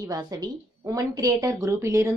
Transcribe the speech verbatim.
Vasavi woman creator குரூப்பிலிருந்து